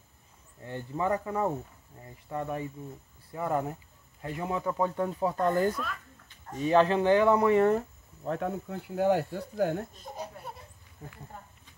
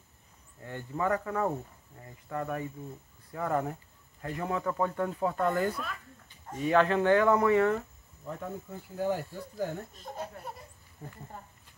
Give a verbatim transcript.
é, de Maracanaú, é, estado aí do, do Ceará, né? Região metropolitana de Fortaleza. E a janela amanhã vai estar no cantinho dela aí, se Deus quiser, né?